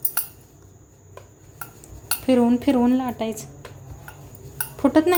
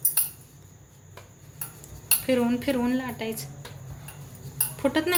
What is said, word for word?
फिरवून फिरवून लाटायचं, फुटत नाही.